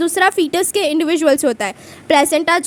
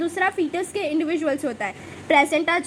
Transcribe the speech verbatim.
दूसरा फीटस के इंडिविजुअल्स होता है। प्लेसेंटा